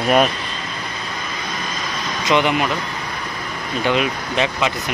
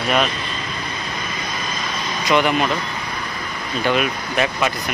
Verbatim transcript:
हजार चौदह model double back partition.